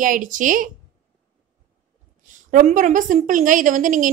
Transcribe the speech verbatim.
ஆயிடுச்சு. ரொம்ப ரொம்ப சிம்பிள்ங்க. இதை வந்து நீங்க